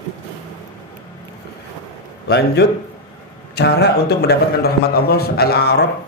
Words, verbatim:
Lanjut, cara untuk mendapatkan rahmat Allah. Al-A'raf